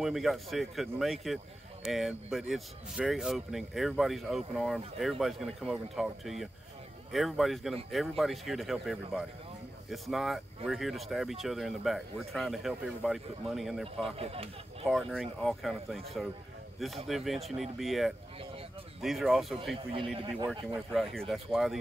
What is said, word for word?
Women got sick, couldn't make it, and but it's very opening. Everybody's open arms. Everybody's going to come over and talk to you. Everybody's going to. Everybody's here to help everybody. It's not we're here to stab each other in the back. We're trying to help everybody put money in their pocket, partnering, all kind of things. So this is the events you need to be at. These are also people you need to be working with right here. That's why these